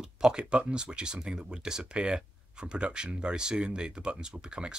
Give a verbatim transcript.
pocket buttons, which is something that would disappear from production very soon. The, the buttons will become